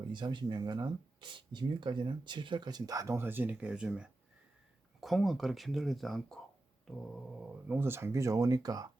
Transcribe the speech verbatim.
이십, 삼십 년간은 이십 년까지는 칠십 살까지는 다 농사 지니까 요즘에 콩은 그렇게 힘들지도 않고 또 농사 장비 좋으니까